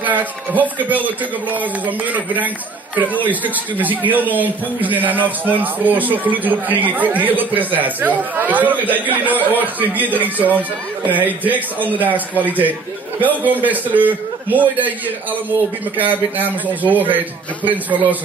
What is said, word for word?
Hofgebelde tukkenblazers en Murloc bedankt voor de mooie stukjes. We zien heel nog een poezen en een afspons voor zo'n geluid erop krijgen. Ik vind een hele prestatie. Hoor. Dus gelukkig dat jullie nooit ooit een bier drinken en hij heeft direct anderdaagse kwaliteit. Welkom beste leu. Mooi dat je hier allemaal bij elkaar bent namens onze hoogheid, de Prins van Los.